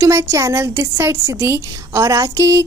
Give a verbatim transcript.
To my channel this side सिद्धि। और आज की